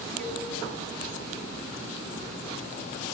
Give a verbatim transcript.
(no speech)